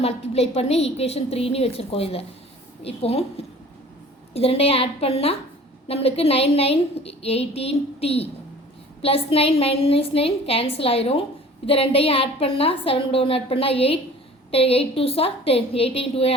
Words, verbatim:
Multiply பண்ணி equation த்ரீன்னு வச்சுருக்கோம். இதை இப்போது இது ரெண்டையும் ஆட் பண்ணால் நம்மளுக்கு nine nine eighteen D plus nine minus nine cancel ஆயிரும். இதை ரெண்டையும் ஆட் பண்ணால் செவன் கூட ஒன்று ஆட் பண்ணால் eight eight two sir ten eighteen two